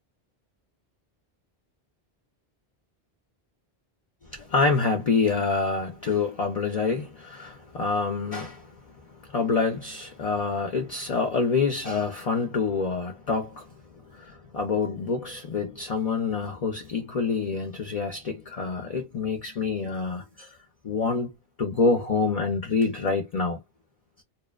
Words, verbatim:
I'm happy uh, to oblige. Um, oblige. Uh, it's uh, always uh, fun to uh, talk about books with someone uh, who's equally enthusiastic. Uh, it makes me uh, want to go home and read right now.